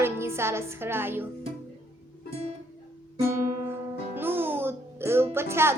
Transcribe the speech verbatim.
ні зараз граю. Ну, початку